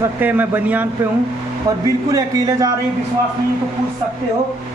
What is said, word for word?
सकते हैं मैं बनियान पे हूँ और बिल्कुल अकेले जा रही है, विश्वास नहीं तो पूछ सकते हो।